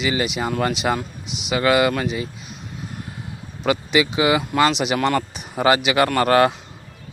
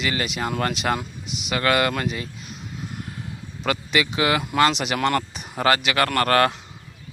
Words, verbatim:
जिल्ह्याची आणबान शान सगळं म्हणजे प्रत्येक माणसाच्या मनात राज्य करणारा